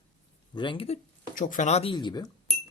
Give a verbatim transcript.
Rengi de çok fena değil gibi.